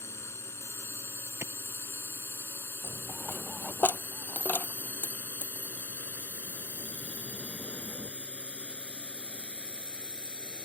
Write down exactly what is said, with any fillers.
(no speech)